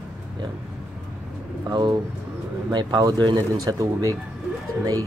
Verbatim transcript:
Yan. Pow, may powder na dun sa tubig. So,